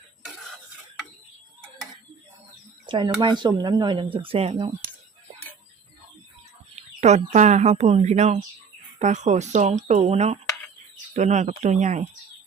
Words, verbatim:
ใส่หน่อไม้ส้มน้ำหน่อยน้ำแซ่บเนาะตอนปลาเฮาเพิ่งพี่น้องปลาโขดสองตัวเนาะตัวน้อยกับตัวใหญ่